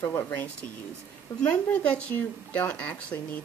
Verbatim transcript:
for what range to use. Remember that you don't actually need